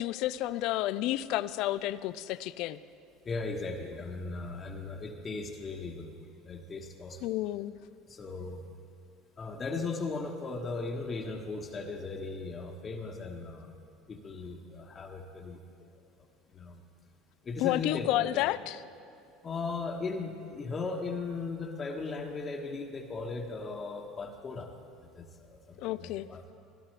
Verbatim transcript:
juices from the leaf comes out and cooks the chicken. Yeah, exactly. I mean, uh, and uh, it tastes really good. It tastes awesome. Hmm. So uh, that is also one of uh, the you know regional foods that is very uh, famous, and uh, people uh, have it very uh, you know it is a What do you religion. call that? Uh, in here in the tribal language, I believe they call it uh, pachpoda, which is uh, something like Okay. that.